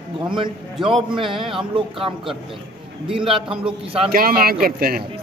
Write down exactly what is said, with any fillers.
Government job में है, हम लोग काम करते हैं, दिन रात हम लोग किसान। क्या मांग करते हैं?